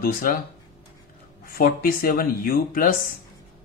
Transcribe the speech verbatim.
दूसरा forty seven you plus